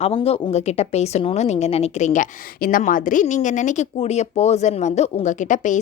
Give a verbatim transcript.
அவங்க உங்ககிட்ட பேசணும்னு நீங்கள் நினைக்கிறீங்க. இந்த மாதிரி நீங்கள் நினைக்கக்கூடிய பர்சன் வந்து உங்ககிட்ட பேச